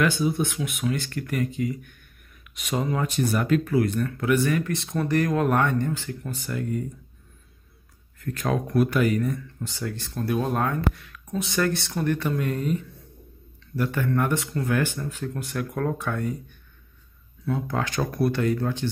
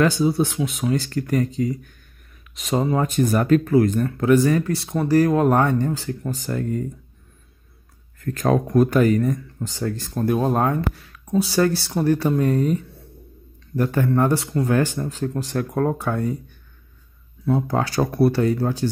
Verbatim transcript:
Essas outras funções que tem aqui só no WhatsApp Plus, né? Por exemplo, esconder o online, né? Você consegue ficar oculto aí, né? Consegue esconder o online, consegue esconder também aí determinadas conversas, né? Você consegue colocar aí uma parte oculta aí do WhatsApp.